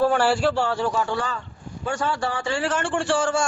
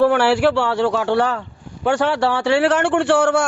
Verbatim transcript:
बनाए इसके बाजरो काटोला पर सारा दांत ले में काट कुछ चोर बा।